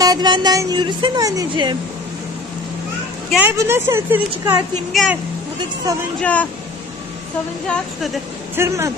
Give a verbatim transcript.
Merdivenden yürüsene anneciğim. Gel buna seni çıkartayım gel. Buradaki salıncağı. Salıncağı tut hadi. Tırman.